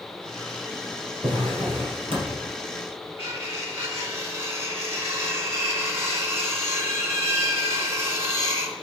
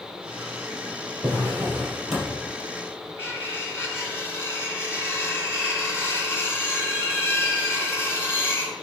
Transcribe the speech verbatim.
(no speech)